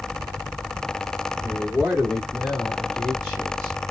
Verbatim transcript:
A wider link now gave chance